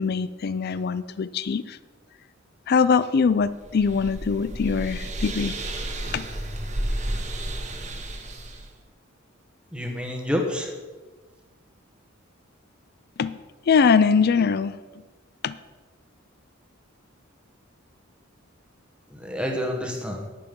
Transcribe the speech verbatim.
main thing I want to achieve. How about you? What do you want to do with your degree? You mean in jobs? Yeah, and in general. I don't understand.